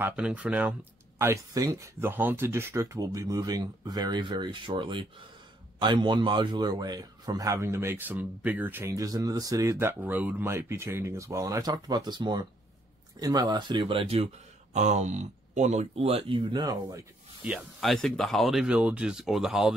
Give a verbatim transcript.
happening for now. I think the Haunted District will be moving very, very shortly. I'm one modular away from having to make some bigger changes into the city. That road might be changing as well. And I talked about this more in my last video, but I do um, want to let you know, like, yeah, I think the Holiday Villages or the Holiday